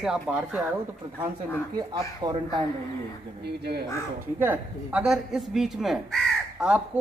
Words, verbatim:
आप बाहर से आए हो तो प्रधान से मिलके आप क्वारंटाइन रहिए इस जगह, ठीक है। अगर इस बीच में आपको